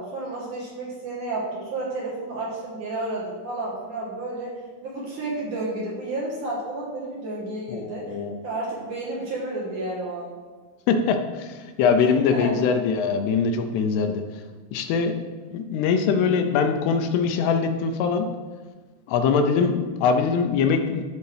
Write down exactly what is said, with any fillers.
Sonra masada içmek isteyene yaptım. Sonra telefonu açtım, geri aradım falan filan böyle. Ve bu sürekli döngüydü. Bu yarım saat falan böyle bir döngüye girdi. Oo. Ve artık beynim çömürdü yani o an. Ya benim de Yani. benzerdi ya. Benim de çok benzerdi. İşte neyse böyle ben konuştum işi hallettim falan. Adama dedim abi dedim yemek